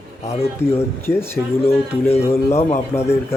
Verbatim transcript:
আরতি হচ্ছে, সেগুলোও তুলে ধরলাম আপনাদের কাছে।